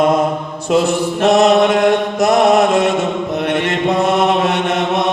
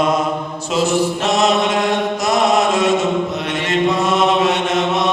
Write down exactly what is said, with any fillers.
സ്വസ്നാരത്താരതും പരിപാവനമാ